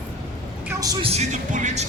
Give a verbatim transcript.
O que é o suicídio político?